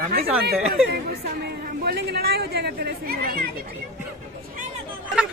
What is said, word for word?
हम भी शांत हैं। गुस्सा में हम बोलेंगे लड़ाई हो जाएगा तेरे से मेरा।